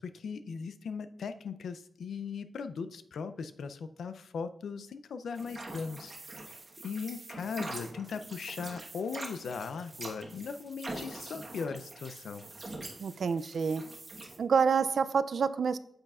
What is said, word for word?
Porque existem me técnicas e produtos próprios para soltar fotos sem causar mais danos. E em casa, tentar puxar ou usar água normalmente só piora a situação. Entendi. Agora, se a foto já começou